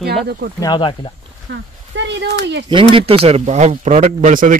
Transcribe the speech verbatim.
ಯಾವ್ದು ಕೊಟ್ಟಿಲ್ಲ. ಸರ್ ಇದು ಹೆಂಗಿತ್ತು ಸರ್ ಪ್ರಾಡಕ್ಟ್ ಬಳಸೋದಕ್ಕೆ?